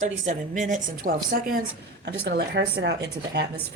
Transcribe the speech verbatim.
thirty-seven minutes and twelve seconds. I'm just going to let her sit out into the atmosphere.